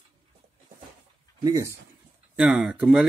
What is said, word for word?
Ini guys, ya kembali